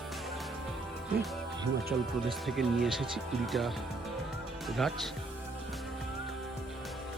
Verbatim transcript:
হিমাচল প্রদেশ থেকে নিয়ে এসেছি কুড়িটা গাছ।